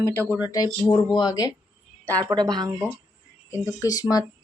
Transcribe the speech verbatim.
আমি এটা গোটাটাই ভরবো আগে, তারপরে ভাঙবো। কিন্তু কিসমত